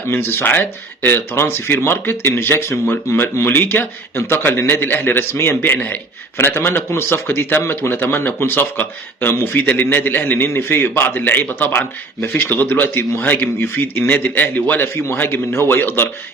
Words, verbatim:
منذ ساعات ترانسفير ماركت ان جاكسون موليكا انتقل للنادي الاهلي رسميا بيع نهائي. فنتمنى تكون الصفقه دي تمت، ونتمنى تكون صفقه مفيده للنادي الاهلي، لان في بعض اللعيبه طبعا ما فيش لغايه دلوقتي مهاجم يفيد النادي الاهلي، ولا في مهاجم ان هو يقدر